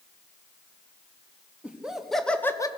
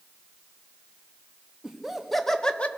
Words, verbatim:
(no speech)